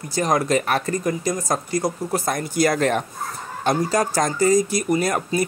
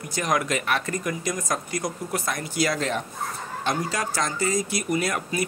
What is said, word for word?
पीछे हट गए। आखिरी घंटे में शक्ति कपूर को साइन किया गया। अमिताभ जानते थे कि उन्हें अपनी